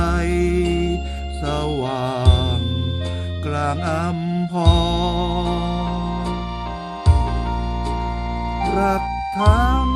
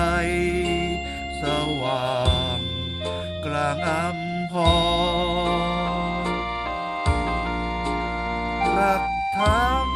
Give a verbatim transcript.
สว่างกลางอัมพรรักทั้ง